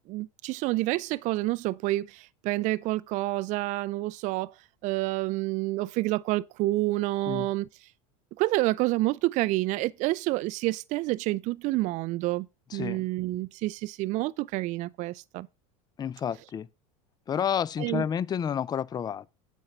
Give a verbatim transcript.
Mhmm, ci sono diverse cose, non so, puoi prendere qualcosa, non lo so, uhm, offrirlo a Mh. qualcuno. Quella è una cosa molto carina e adesso si è estesa e c'è in tutto il mondo. Sì. Mhmm, sì, sì, sì, molto carina questa. Infatti. Però E sinceramente non ho ancora provato.